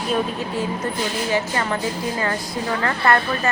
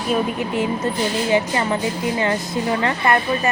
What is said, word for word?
ওদিকে ট্রেন তো চলেই যাচ্ছে, আমাদের ট্রেনে আসছিল না। তারপর